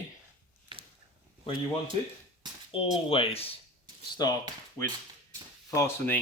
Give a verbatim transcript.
when you want it, always start with fastening